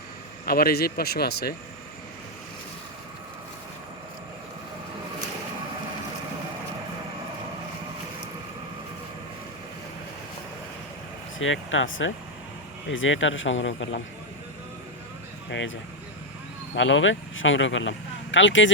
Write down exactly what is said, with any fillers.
আবার এই যে পাশেও আছে, সে একটা আছে, এই যে এটারও সংগ্রহ করলাম, এই যে ভালোভাবে সংগ্রহ করলাম কালকে।